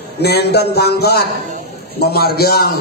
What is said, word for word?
nenten tangkat memargang